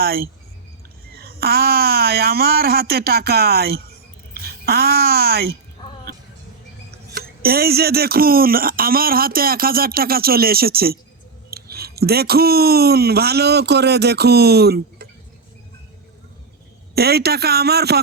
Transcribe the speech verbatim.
আয় আমার হাতে টাকায় আয়। এই যে দেখুন আমার হাতে এক হাজার টাকা চলে এসেছে, দেখুন ভালো করে দেখুন, এই টাকা আমার